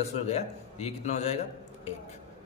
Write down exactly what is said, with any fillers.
दस हो गया, ये कितना हो जाएगा एक।